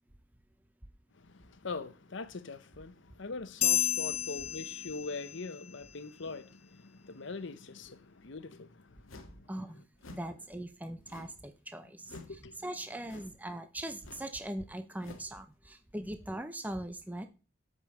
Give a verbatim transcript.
Oh, that's a tough one. I got a soft spot for Wish You Were Here by Pink Floyd. The melody is just so beautiful. Oh, that's a fantastic choice. Such as uh, just such an iconic song. The guitar solo is lit.